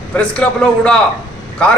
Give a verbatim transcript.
press క్లబ్లో కూడా